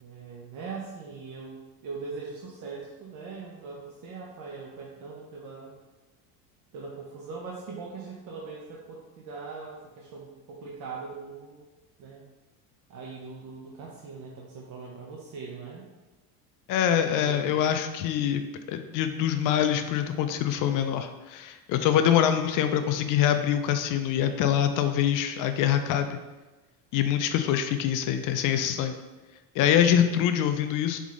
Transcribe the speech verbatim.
É, né, assim, eu, eu desejo sucesso, né, a você, Rafael, perdão pela, pela confusão, mas que bom que a gente pelo menos já pôde tirar essa questão complicada do, né, aí do, do, do cassino, né, que é o seu problema pra você, não é? É, é, eu acho que de- dos males que podia ter acontecido foi o menor. Eu só vou demorar muito tempo pra conseguir reabrir o cassino e até lá talvez a guerra acabe e muitas pessoas fiquem sem, sem esse sangue. E aí a Gertrude ouvindo isso.